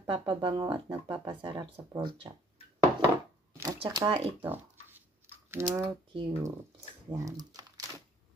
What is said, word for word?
nagpapabango at nagpapasarap sa pork chop. At saka ito, Knorr Cubes. Yan.